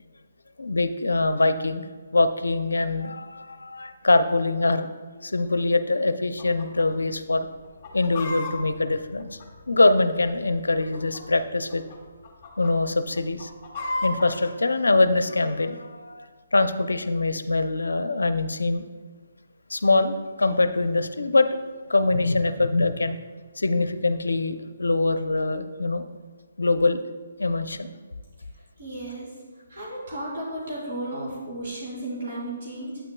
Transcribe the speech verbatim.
Big uh, biking, walking, and carpooling are simple yet efficient uh, ways for individual to make a difference. Government can encourage this practice with you know subsidies, infrastructure, and awareness campaign. Transportation may smell, uh, I mean, seem small compared to industry, but combination effect uh, can significantly lower, uh, you know, global emission. Yes. Have you thought about the role of oceans in climate change?